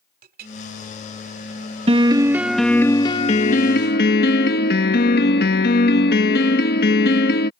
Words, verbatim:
(no speech)